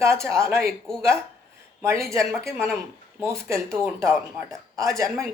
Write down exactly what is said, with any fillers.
ఇంకా చాలా ఎక్కువగా మళ్ళీ జన్మకి మనం మోసుకెళ్తూ ఉంటాం అన్నమాట. ఆ జన్మ